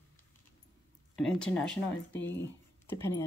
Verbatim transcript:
And international is B, depending on